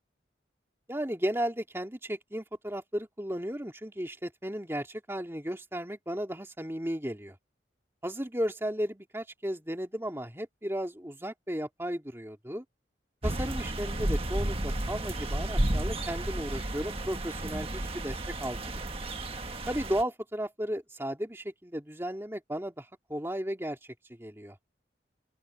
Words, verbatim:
Yani, genelde kendi çektiğim fotoğrafları kullanıyorum çünkü işletmenin gerçek hâlini göstermek bana daha samimi geliyor. Hazır görselleri birkaç kez denedim ama hep biraz uzak ve yapay duruyordu. Tasarım işlerinde de çoğunlukla Canva gibi araçlarla kendim uğraşıyorum, profesyonel hiçbir destek almadım. Tabii doğal fotoğrafları sade bir şekilde düzenlemek bana daha kolay ve gerçekçi geliyor.